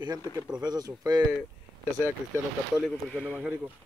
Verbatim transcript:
gente que profesa su fe, ya sea cristiano católico, cristiano evangélico,